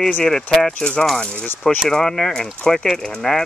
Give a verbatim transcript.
Easy, it attaches on. You just push it on there and click it, and that